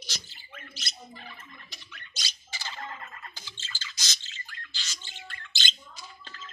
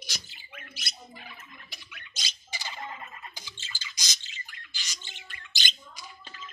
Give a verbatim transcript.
(no speech)